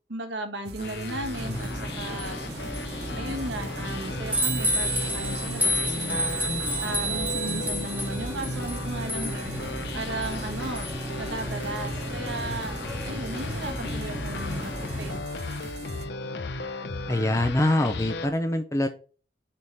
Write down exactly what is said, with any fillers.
Kumbaga bonding na rin namin at saka ayun nga, um, masaya kami 'pag ano siya nagsisita. Um, minsan-minsan lang naman yun kaso nito nga lang parang ano, nadadalas kaya ayun nahihirapan tuloy akong mag-pray. Ayan, ah, okey. Para naman pala